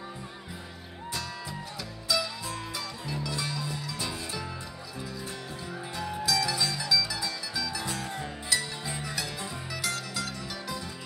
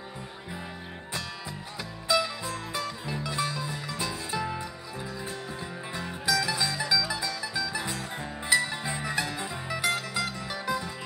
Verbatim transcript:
(no speech)